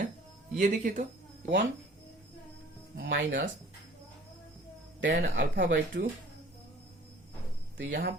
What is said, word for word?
ये देखिए तो one minus tan alpha by two, तो यहाँ